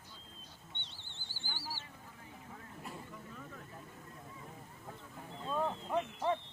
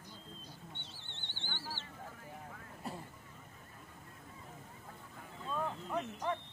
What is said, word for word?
Oh, oh, oh.